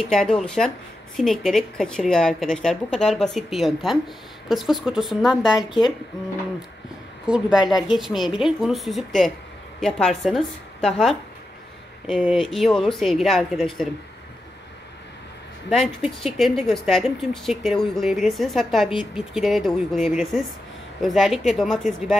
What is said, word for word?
sineklerde oluşan sinekleri kaçırıyor arkadaşlar. Bu kadar basit bir yöntem. Fısfıs kutusundan belki hmm, pul biberler geçmeyebilir. Bunu süzüp de yaparsanız daha e, iyi olur sevgili arkadaşlarım. Ben küpe çiçeklerimi de gösterdim. Tüm çiçeklere uygulayabilirsiniz. Hatta bir bitkilere de uygulayabilirsiniz. Özellikle domates, biber